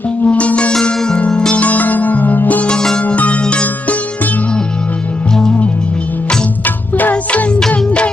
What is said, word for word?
வசந்தங்கள்